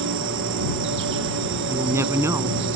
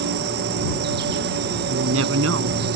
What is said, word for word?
You never know.